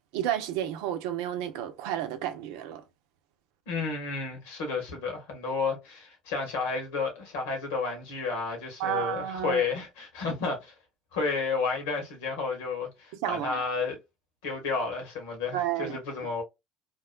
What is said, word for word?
一段时间以后，我就没有那个快乐的感觉了。嗯嗯，是的，是的，很多像小孩子的小孩子的玩具啊，就是啊，会会玩一段时间后就不想玩。把它丢掉了什么的，就是对，不怎么。